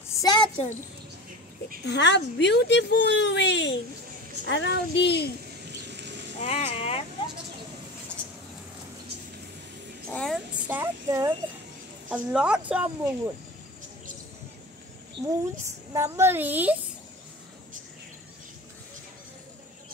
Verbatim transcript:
Saturn have beautiful wings around it, and, and Saturn have lots of moons. Moon's number is